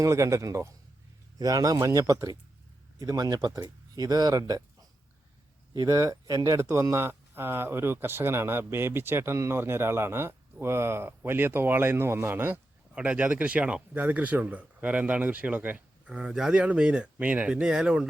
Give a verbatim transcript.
നിങ്ങൾ കണ്ടിട്ടുണ്ടോ? ഇതാണ് മഞ്ഞപ്പത്രി. ഇത് മഞ്ഞപ്പത്രി, ഇത് റെഡ്. ഇത് എൻ്റെ അടുത്ത് വന്ന ഒരു കർഷകനാണ്, ബേബി ചേട്ടൻ എന്ന് പറഞ്ഞ ഒരാളാണ്. വലിയ തോവാളയിൽ നിന്ന് വന്നാണ്. അവിടെ ജാതി കൃഷിയാണോ? ജാതി കൃഷിയുണ്ട്. വേറെ എന്താണ് കൃഷികളൊക്കെ? ജാതിയാണ് മെയിൻ മെയിൻ പിന്നെ ഏലമുണ്ട്,